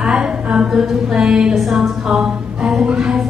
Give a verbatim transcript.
I'm going to play the song called Better Than